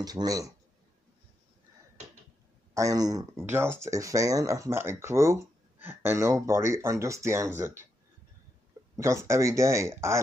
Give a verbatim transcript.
to me. I am just a fan of Mötley Crüe, and nobody understands it. Because every day I